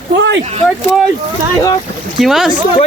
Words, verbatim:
কই কই কই যাই হোক কি মাছ